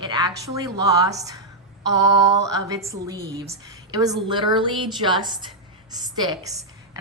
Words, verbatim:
it actually lost all of its leaves. It was literally just sticks.